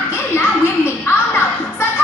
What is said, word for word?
Get live with me. Oh no.